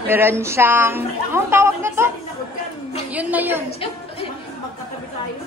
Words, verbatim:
Meron siyang, anong tawag na to? Yun na yun.